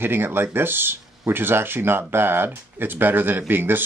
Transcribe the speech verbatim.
hitting it like this, which is actually not bad. It's better than it being this